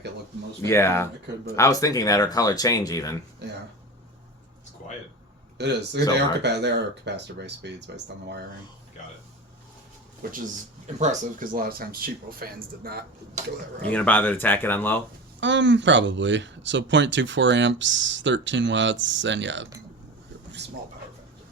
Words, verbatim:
it look the most yeah. it could, but I was thinking that, or color change even. Yeah. It's quiet. It is. So they, are capa- they are capacitor-based speeds based on the wiring. Got it. Which is impressive, because a lot of times cheapo fans did not go that route. You gonna bother to tack it on low? Um, probably. So zero point two four amps, thirteen watts, and yeah. Small power factor.